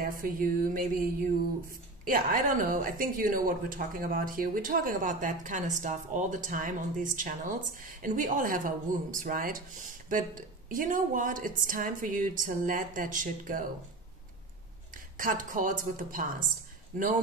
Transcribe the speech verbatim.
for you. Maybe you, yeah, I don't know. I think you know what we're talking about here. We're talking about that kind of stuff all the time on these channels, and we all have our wounds, right? But you know what? It's time for you to let that shit go. Cut cords with the past. No